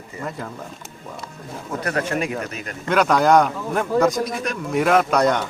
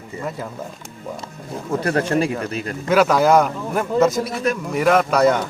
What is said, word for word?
ਮੈਂ ਜਾਣਦਾ ਉੱਥੇ ਦਰਸ਼ਨ ਨਹੀਂ ਕੀਤੇ। ਮੇਰਾ ਤਾਇਆ, ਦਰਸ਼ਨ ਨਹੀਂ ਕੀਤੇ, ਮੇਰਾ ਤਾਇਆ